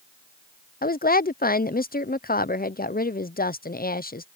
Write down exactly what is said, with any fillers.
I was glad to find that Mister Micawber had got rid of his dust and ashes.